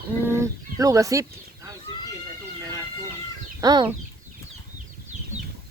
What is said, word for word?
อืมลูกละสิบเออ